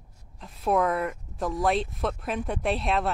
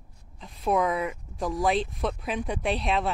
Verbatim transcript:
for the light footprint that they have